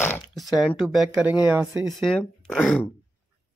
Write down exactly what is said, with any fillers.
send to back करेंगे यहाँ से इसे